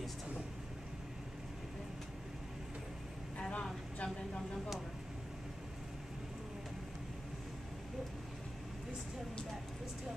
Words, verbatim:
It's two. Add on. Jump in, don't jump over. This tell me back. This tell